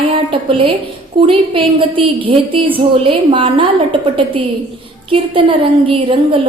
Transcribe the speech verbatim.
टपले कुणी पेंगती घेती झोले माना लटपटती कीर्तन रंगी रंग